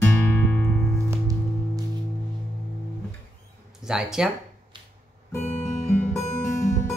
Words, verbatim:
Giải chép